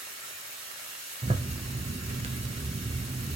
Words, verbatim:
(no speech)